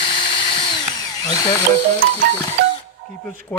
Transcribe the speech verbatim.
Like that, like that. Keep it, keep it square.